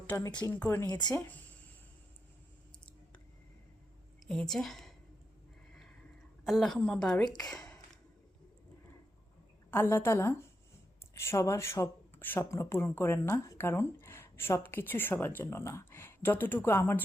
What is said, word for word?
ওটা আমি ক্লিন করে নিয়েছি। এই যে আল্লাহুম্মা বারিক, আল্লাহ তাআলা সবার সব স্বপ্ন পূরণ করেন না, কারণ সব কিছু সবার জন্য না। যতটুকু আমার